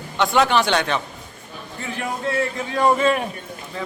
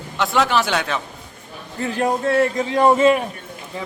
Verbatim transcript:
असला कहाँ से लाए थे आप? गिर जाओगे गिर जाओगे